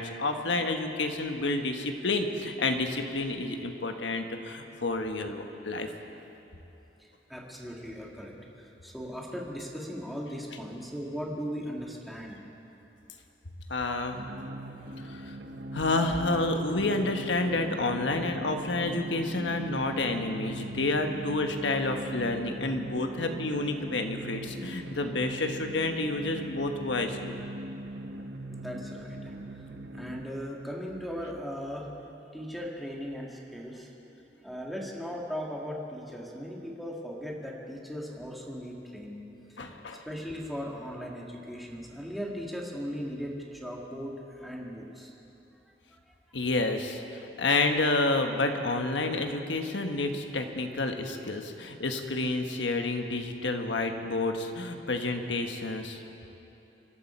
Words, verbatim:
Offline education build discipline, and discipline is important for real life. Absolutely, you are correct. So, after discussing all these points, so what do we understand? Uh, uh, uh, we understand that online and offline education are not enemies. They are two styles of learning and both have unique benefits. The best student uses both wisely. That's right. And uh, coming to our uh, teacher training and skills, uh, let's now talk about teachers. Many people forget that teachers also need training, especially for online educations. Earlier, teachers only needed chalkboard and books. Yes, and uh, but online education needs technical skills, screen sharing, digital whiteboards, presentations.